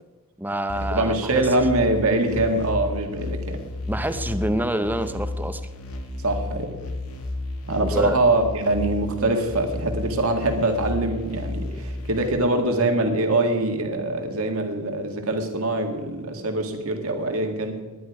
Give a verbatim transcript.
ما مش شايل هم بقالي كام اه مش بقالي كام ما احسش بان انا اللي انا صرفته اصلا. صح ايوه. انا بصراحه يعني مختلف في الحته دي بصراحه. انا احب اتعلم يعني كده كده برضه زي ما الاي اي زي ما الذكاء الاصطناعي والسايبر سيكيورتي او ايا كان